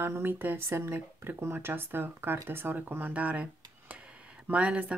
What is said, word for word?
anumite semne precum această carte sau recomandare, mai ales dacă